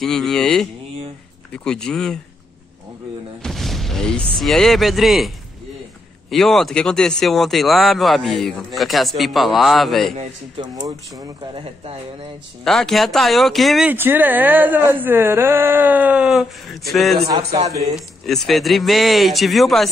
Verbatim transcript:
Pequenininha aí. Bicudinha. Vamos ver, né? Aí sim. Aí, Pedrinho. E, e ontem? O que aconteceu ontem lá, meu amigo? Com aquelas pipas lá, velho. O Netinho tomou o tino, o cara retalhou, né, Netinho? Ah, que retalhou? Que mentira é essa, parceirão? Esse Pedrinho mente, viu, parceiro?